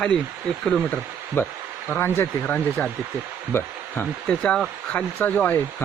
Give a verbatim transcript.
खाली एक किलोमीटर बर रांजाते रांजाच्या आत ते बर त्याच्या खालचा जो आहे